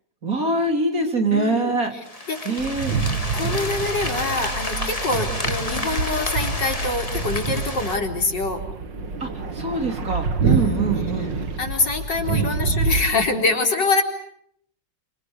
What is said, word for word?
わあ、いいですうん。ね。で、ええ。この流れは、あの、結構、あの、日本のサイン会と結構似てるとこもあるんですよ。あ、そうですか。うんううん。んうん。あの、サイン会もいろんな種類があるんで、ま、それは